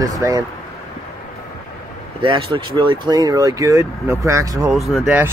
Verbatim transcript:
This van. The dash looks really clean, really good. No cracks or holes in the dash.